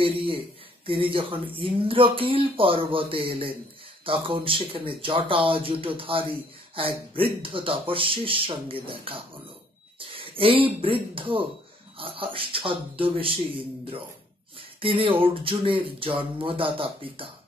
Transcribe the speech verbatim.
পেরিয়ে তিনি যখন ইন্দ্রকিল পর্বতে এলেন তখন সেখানে জটাজুটধারী এক বৃদ্ধ তপস্বীর সঙ্গে দেখা হলো। এই বৃদ্ধ ছদ্মবেশী ইন্দ্র, তিনি অর্জুনের জন্মদাতা পিতা।